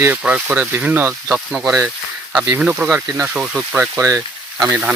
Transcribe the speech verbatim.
দিয়ে প্রয়োগ করে বিভিন্ন যত্ন করে আর বিভিন্ন প্রকার কীটনাশক ওষুধ প্রয়োগ করে আমি ধান